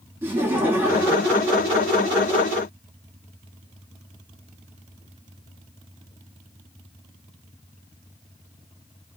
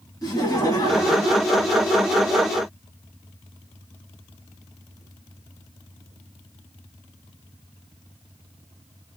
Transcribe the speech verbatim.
(no speech)